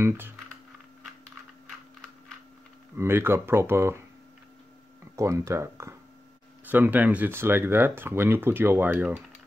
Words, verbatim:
make a proper contact. Sometimes it's like that when you put your wire